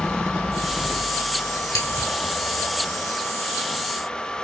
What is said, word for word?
(no speech)